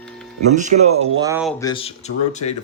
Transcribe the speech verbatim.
And I'm just gonna allow this to rotate